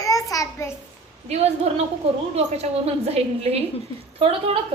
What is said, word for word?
दिवसभर नको करू, डोक्याच्या वरून जाईल. थोडं थोडं